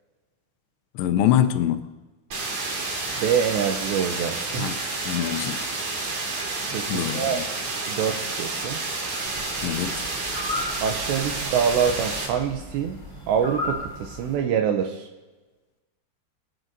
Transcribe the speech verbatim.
E, momentum mu? B enerjide hocam. Ha, enerji. Doğru. dört diyorsun. Evet. Aşağıdaki dağlardan hangisi Avrupa kıtasında yer alır?